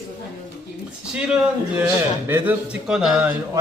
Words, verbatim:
실은 이제 매듭 찍거나